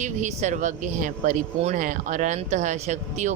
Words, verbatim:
शिव ही सर्वज्ञ हैं, परिपूर्ण हैं और अंततः शक्तियों